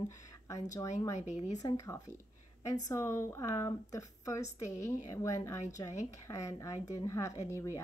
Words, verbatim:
enjoying my Baileys and coffee. And so um, the first day when I drank and I didn't have any reaction